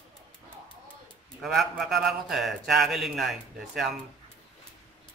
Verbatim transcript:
Các bác và các bác có thể tra cái link này để xem